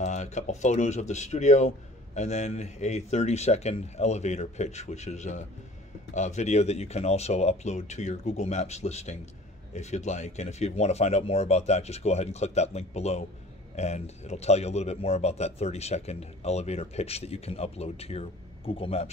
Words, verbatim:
a couple photos of the studio, and then a thirty second elevator pitch, which is a, a video that you can also upload to your Google Maps listing if you'd like. And if you want to find out more about that, just go ahead and click that link below, and it'll tell you a little bit more about that thirty second elevator pitch that you can upload to your Google Maps